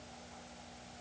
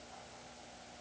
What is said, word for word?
(no speech)